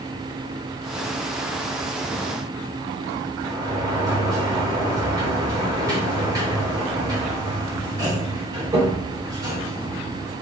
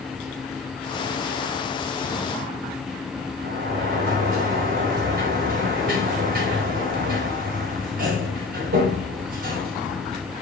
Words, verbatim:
(no speech)